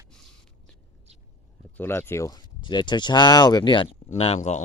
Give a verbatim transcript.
โซล่าเซลล์เช้าๆแบบนี้น้ำก็